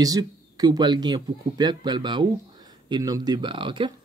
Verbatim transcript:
mesure que vous pouvez gagner pour couper pour le baou et nombre de bas, OK?